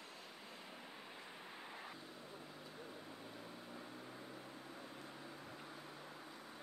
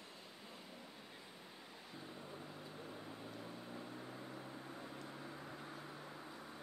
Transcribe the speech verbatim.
(no speech)